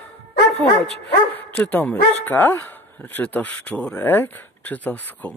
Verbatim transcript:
Chodź. Czy to myszka? Czy to szczurek? Czy to skunk?